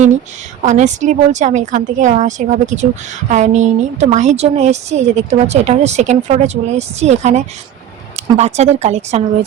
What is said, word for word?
নিইনি, অনেস্টলি বলছি আমি এখান থেকে সেভাবে কিছু নিইনি। তো মাহির জন্য এসেছি, এই যে দেখতে পাচ্ছ এটা হচ্ছে সেকেন্ড ফ্লোরে চলে এসেছি। এখানে বাচ্চাদের কালেকশান রয়েছে।